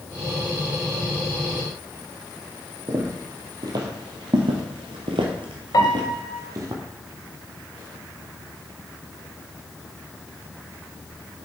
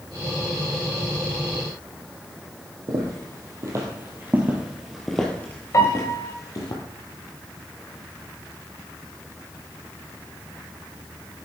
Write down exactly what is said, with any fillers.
(no speech)